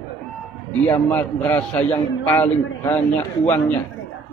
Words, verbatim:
Dia merasa yang paling banyak uangnya.